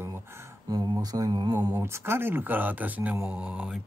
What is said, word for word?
もうもうそういうのもうもう疲れるから私ねもう。